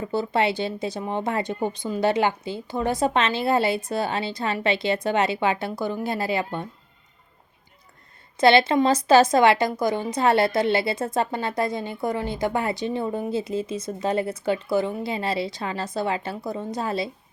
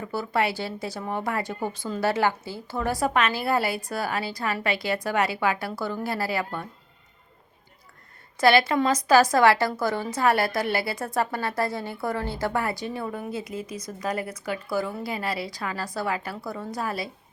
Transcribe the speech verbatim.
भरपूर पाहिजे, त्याच्यामुळे भाजी खूप सुंदर लागते। थोडंसं पाणी घालायचं आणि छानपैकी याचं बारीक वाटण करून घेणार आहे आपण। चला तर मस्त असं वाटण करून झालं तर लगेचच आपण आता जेणेकरून इथं भाजी निवडून घेतली ती सुद्धा लगेच कट करून घेणार आहे। छान असं वाटण करून झालंय।